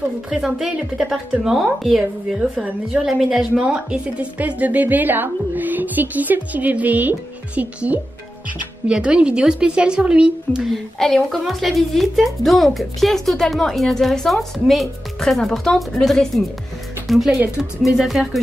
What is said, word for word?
pour vous présenter le petit appartement et euh, vous verrez au fur et à mesure l'aménagement et cette espèce de bébé là. C'est qui ce petit bébé? C'est qui? Bientôt une vidéo spéciale sur lui. Mmh. Allez, on commence la visite. Donc, pièce totalement inintéressante mais très importante, le dressing. Donc là il y a toutes mes affaires que